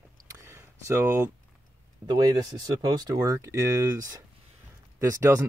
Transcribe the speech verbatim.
So the way this is supposed to work is this doesn't